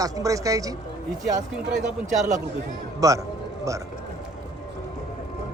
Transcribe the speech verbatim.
Asking price काय याची? हिची आस्किंग प्राइस आपण चार लाख रुपये सांगतो. बरं बरं